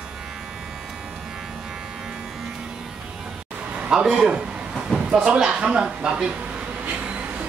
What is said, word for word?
अब दे दो ल सबैले हात खाउँ न भात